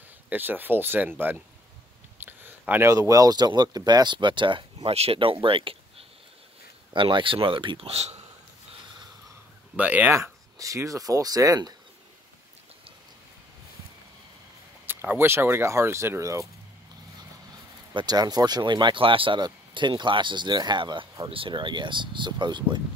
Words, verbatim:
It's a full send, bud. I know the welds don't look the best, but uh, my shit don't break. Unlike some other people's. But yeah, she was a full send. I wish I would have got hardest hitter though. But uh, unfortunately my class out of ten classes didn't have a hardest hitter, I guess, supposedly.